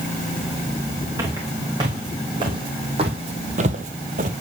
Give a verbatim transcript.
(no speech)